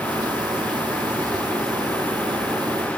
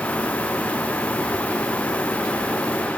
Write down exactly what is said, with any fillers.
(no speech)